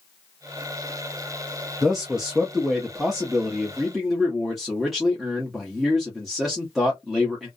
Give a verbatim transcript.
Thus was swept away the possibility of reaping the rewards so richly earned by years of incessant thought, labor, and